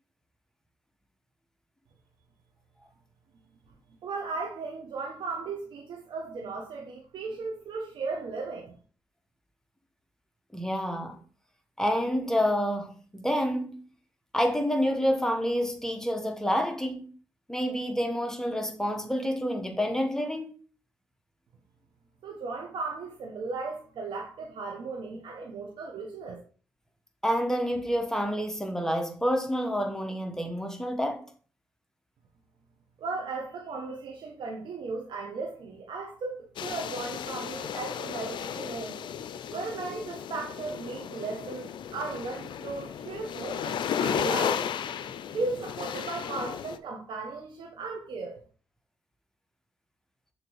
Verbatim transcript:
Well, I think joint families teaches us generosity, patience through shared living. Yeah. And uh, then I think the nuclear families teach us the clarity, maybe the emotional responsibility through independent living. So joint families symbolize collective harmony and emotional richness. And the nuclear families symbolize personal harmony and the emotional depth. Well, as the conversation continues endlessly, I still picture a joint family as like home, where many perspectives meet lessons are learned through shared moments. Feel supported by constant companionship and care.